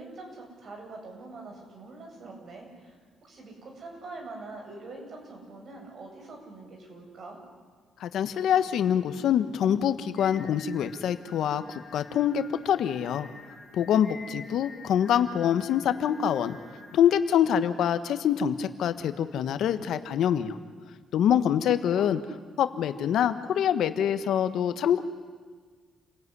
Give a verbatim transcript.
일정 정 자료가 너무 많아서 좀 혼란스럽네. 혹시 믿고 참고할 만한 의료 일정 정보는 어디서 보는 게 좋을까? 가장 신뢰할 수 있는 곳은 정부 기관 공식 웹사이트와 국가 통계 포털이에요. 보건복지부, 건강보험심사평가원, 통계청 자료가 최신 정책과 제도 변화를 잘 반영해요. 논문 검색은 펍메드나 코리아메드에서도 참고